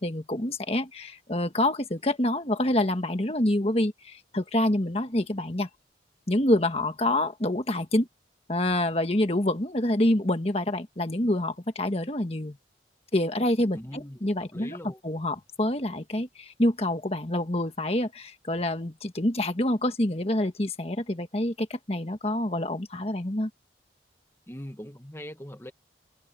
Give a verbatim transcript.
thì cũng sẽ, ờ, có cái sự kết nối và có thể là làm bạn được rất là nhiều. Bởi vì thực ra như mình nói thiệt với bạn nha, những người mà họ có đủ tài chính, à, và, kiểu như, đủ vững để có thể đi một mình như vậy đó bạn, là những người họ cũng phải trải đời rất là nhiều. Thì ở đây theo mình thấy Ừm, như vậy thì hợp nó lý rất là luôn. phù hợp với lại cái nhu cầu của bạn là một người phải, ơ, gọi là, ch chững chạc, đúng hông? Có suy nghĩ có thể là chia sẻ đó, thì bạn thấy cái cách này nó có, gọi là, ổn thỏa với bạn hông ha? Ừm, cũng cũng hay á, cũng hợp lý.